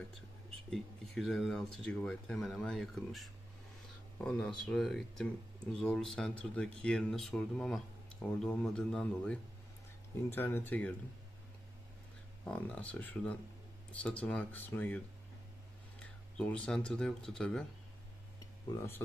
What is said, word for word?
iki yüz elli altı gigabayt hemen hemen yakılmış. Ondan sonra gittim Zorlu Center'daki yerine sordum ama orada olmadığından dolayı internete girdim. Ondan sonra şuradan satın al kısmına girdim. Zorlu Center'da yoktu tabi. Buradan